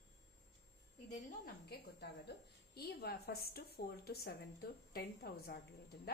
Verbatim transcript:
ಇದೆಲ್ಲ ನಮಗೆ ಗೊತ್ತಾಗೋದು ಈ first fourth seventh tenth house ಆಗಿರೋದ್ರಿಂದ